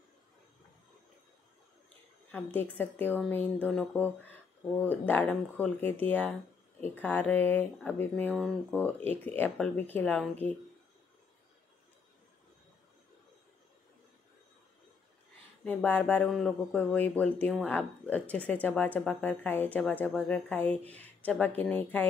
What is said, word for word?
आप देख सकते हो मैं इन दोनों को वो दाड़म खोल के दिया, ये खा रहे हैं। अभी मैं उनको एक एप्पल भी खिलाऊंगी। मैं बार बार उन लोगों को वही बोलती हूँ, आप अच्छे से चबा चबा कर खाए, चबा चबा कर खाए। चबा के नहीं खाए